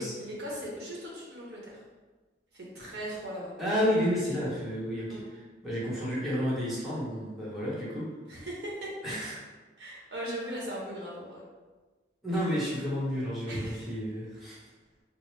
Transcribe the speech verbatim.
L'Écosse, c'est juste au-dessus de l'Angleterre. Il fait très froid là-bas. Ah oui, oui, oui, c'est là. euh, oui, ok. Mm. Bah, j'ai confondu Irlande et Islande. Bon, bah voilà, du coup. Oh, j'avoue, là, c'est un peu grave en vrai. Non, mais je suis vraiment nul en géographie. euh.